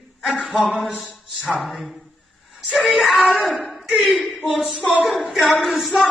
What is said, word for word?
af kongernes samling. Skal vi alle give vores smukke gamle slot